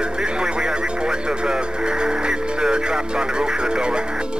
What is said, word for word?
Additionally, we have reports of uh, kids uh, trapped on the roof of the building.